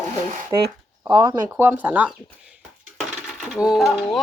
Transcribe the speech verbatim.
เฮ้ยเตอ๋อไม่คว่ำซะเนาะโอ้